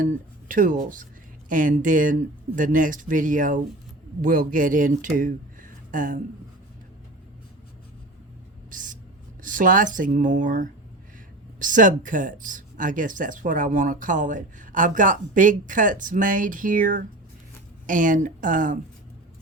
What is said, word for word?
tools, and then the next video we'll get into um, slicing more, subcuts. I guess that's what I want to call it. I've got big cuts made here, and um,